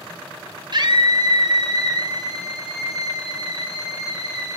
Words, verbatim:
(no speech)